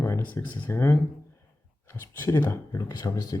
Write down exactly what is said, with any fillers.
마이너스 x승은 사십칠이다 이렇게 잡을 수 있겠습니다.